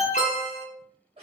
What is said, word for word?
(no speech)